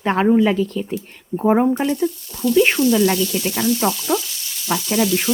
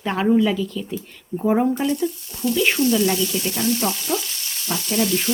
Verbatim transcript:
দারুণ লাগে খেতে। গরমকালে তো খুবই সুন্দর লাগে খেতে, কারণ টক টক, বাচ্চারা ভীষণ